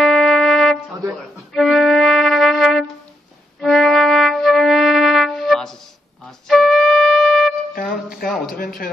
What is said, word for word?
啊，对。八十八十七。刚刚刚刚我这边吹的。